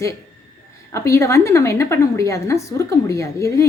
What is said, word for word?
அப்போ இதை வந்து நம்ம என்ன பண்ண முடியாதுன்னா சுருக்க முடியாது. எதுவுமே